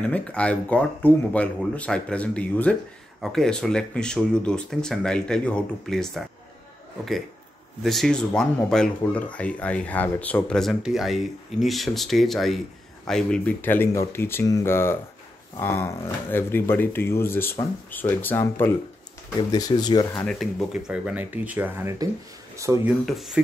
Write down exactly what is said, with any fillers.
dynamic. I've got two mobile holders. I presently use it. Okay, so let me show you those things and I'll tell you how to place that. Okay, this is one mobile holder. I, I have it. So presently, I initial stage, I I will be telling or teaching uh, uh, everybody to use this one. So example, if this is your handwriting book, if I when I teach your handwriting, so you need to fix